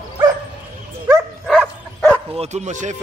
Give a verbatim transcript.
هو طول ما شايف